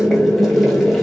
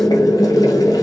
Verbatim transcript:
(no speech)